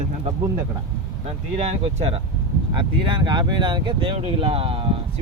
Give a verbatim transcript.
డబ్బు ఉంది అక్కడ, దాన్ని తీయడానికి వచ్చారా, ఆ తీయడానికి ఆపేయడానికే దేవుడు ఇలా